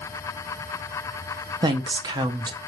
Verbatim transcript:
Thanks, Count.